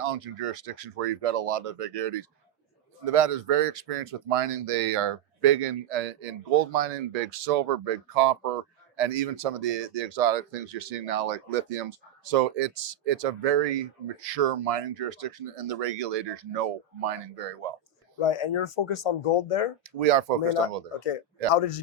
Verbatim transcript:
challenging jurisdictions where you've got a lot of vagarities. Nevada is very experienced with mining. They are big in uh, in gold mining, big silver, big copper, and even some of the, the exotic things you're seeing now, like lithiums. So it's it's a very mature mining jurisdiction, and the regulators know mining very well. Right, and you're focused on gold there? We are focused I mean, on gold there. Okay, yeah. How did you